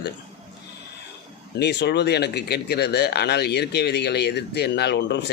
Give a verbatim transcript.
நீ சொல்வது எனக்கு கேட்கிறது, ஆனால் இயற்கை விதிகளை எதிர்த்து என்னால் ஒன்றும்